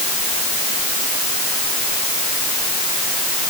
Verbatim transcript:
(no speech)